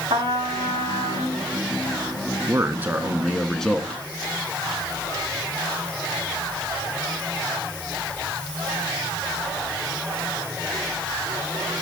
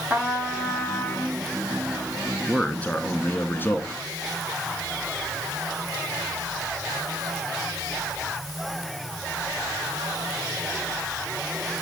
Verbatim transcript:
Words are only a result.